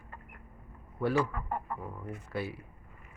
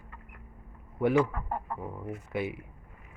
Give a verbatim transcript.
Walo. Oh, kay